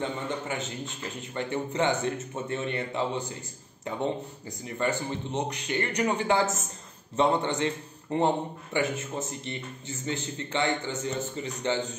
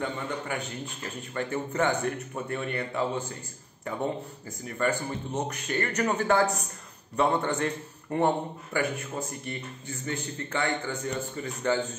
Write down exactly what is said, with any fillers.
manda pra gente, que a gente vai ter o prazer de poder orientar vocês, tá bom? Esse universo muito louco, cheio de novidades, vamos trazer um a um pra gente conseguir desmistificar e trazer as curiosidades